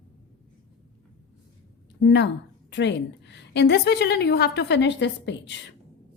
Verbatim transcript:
Na, train. In this way, children, you have to finish this page.